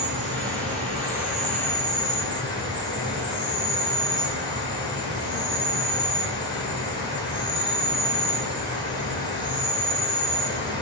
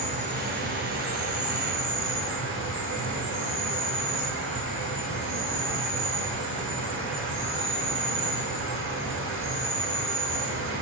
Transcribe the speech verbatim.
(no speech)